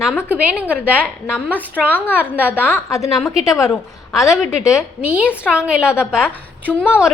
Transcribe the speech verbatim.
நமக்கு வேணுங்கிறத நம்ம ஸ்ட்ராங்காக இருந்தால் தான் அது நம்மக்கிட்ட வரும். அதை விட்டுட்டு நீயே ஸ்ட்ராங்காக இல்லாதப்ப சும்மா ஒரு